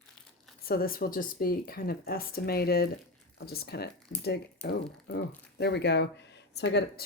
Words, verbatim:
So this will just be kind of estimated. I'll just kind of dig. Oh, oh, there we go. So I got